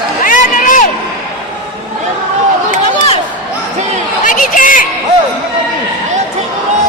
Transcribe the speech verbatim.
Vamos! Vamos! Lagi, Cik!